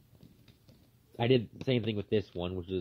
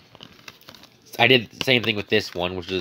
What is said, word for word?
I did the same thing with this one, which is